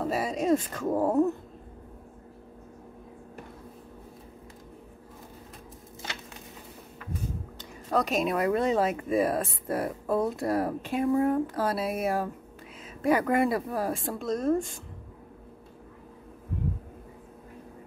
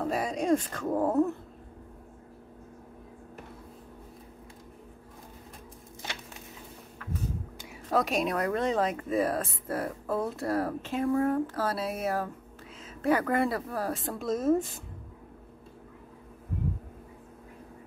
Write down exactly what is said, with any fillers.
That is cool. Okay, now I really like this. The old uh, camera on a uh, background of uh, some blues.